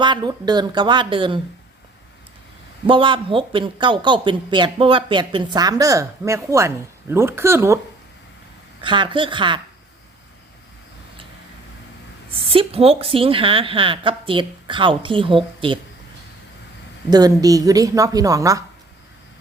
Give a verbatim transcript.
ว่ารุดเดินก็ว่าเดินบ่ว่าหกเป็นเก้าเก้าเป็นแปดบ่ว่าแปดเป็นสามเด้อแม่ขั้วนี่รุดคือรุดขาดคือขาดสิบหกสิงหาหากับเจ็ดเข่าที่หกเจ็ดเดินดีอยู่ดิเนาะพี่น้องเนาะ